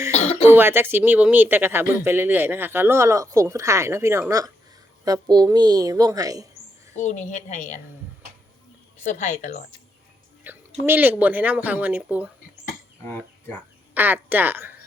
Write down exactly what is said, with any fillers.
ปูว่าจักสิมีบ่มีแต่กระถาเบิ่งไปเรื่อยๆนะคะก็รอรอโค้งสุดท้ายเนาะพี่น้องเนาะว่าปูมีวงไห้ปูนี่เฮ็ดให้อันเซอร์ไพรส์ตลอดมีเลขบนให้นำบ่คะวันนี้ปูอาจจะอาจจะ